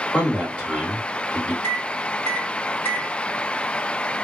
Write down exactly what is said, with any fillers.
From that time, he became